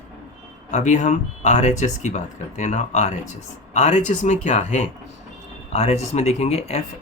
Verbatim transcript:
अभी हम R H S की बात करते हैं ना। R H S R H S में क्या है? आर एच एस में देखेंगे एफ